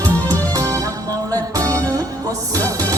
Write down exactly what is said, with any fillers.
nằm màu lên nước của sông.